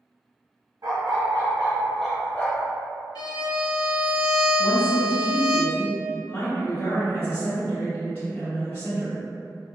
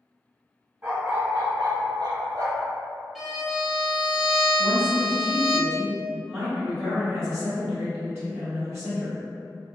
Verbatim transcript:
One city's chief deity might be regarded as a secondary deity at another center.